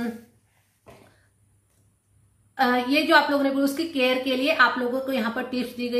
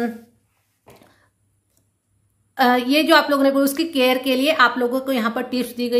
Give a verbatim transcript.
ये जो आप लोगों ने उसकी केयर के लिए आप लोगों को यहाँ पर टिप्स दी गई